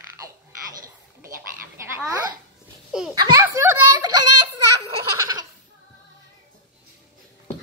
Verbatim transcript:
Abraço!